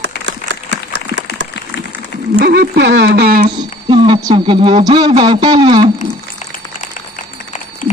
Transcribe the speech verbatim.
बहुत प्यारा आवाज इन बच्चों के लिए, जोरदार तालियां।